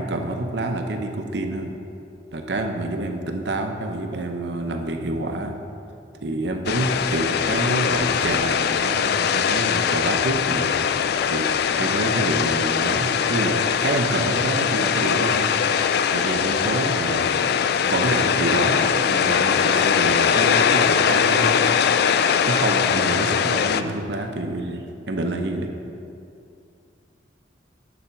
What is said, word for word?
Cần có thuốc lá là cái nicotine, là cái mà giúp em tỉnh táo, cái mà giúp em làm việc hiệu quả. Thì em tính từ cái chàng ba phút thì em mới thay đổi cái cái em cần là vì em có có một hiệu quả cái không thuốc lá thì em định là gì đấy.